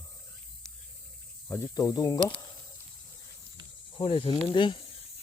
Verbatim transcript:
아직도 어두운가? 혼에 졌는데